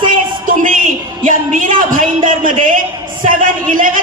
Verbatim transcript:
तुम्ही या मीरा भाईंदर मध्ये सेवन इलेव्हन